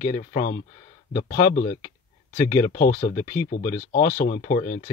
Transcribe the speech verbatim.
get it from the public to get a pulse of the people, but it's also important to